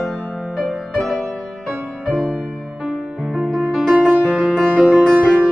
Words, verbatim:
(no speech)